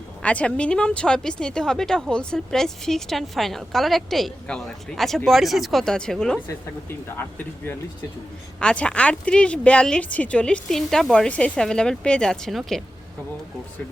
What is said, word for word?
আচ্ছা মিনিমাম ছয় পিস নিতে হবে, এটা wholesale price fixed and final. Colour একটাই? কালার একটাই। আচ্ছা বডি সাইজ কত আছে এগুলো? বডি সাইজ থাকবে তিনটা, আটত্রিশ, বিয়াল্লিশ, ছেচল্লিশ। আচ্ছা আটত্রিশ, বিয়াল্লিশ, ছেচল্লিশ তিনটা বডি সাইজ अवेलेबल পেয়ে যাচ্ছেন। ওকে